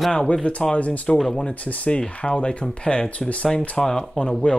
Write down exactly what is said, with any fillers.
Now with the tyres installed, I wanted to see how they compare to the same tyre on a wheel